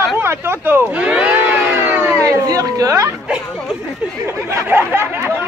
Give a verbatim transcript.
Pour ma toto. Je veux dire que...